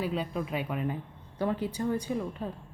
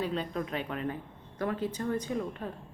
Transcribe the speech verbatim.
এগুলো একটাও ট্রাই করে নাই। তোমার কি ইচ্ছা হয়েছিল ওঠার?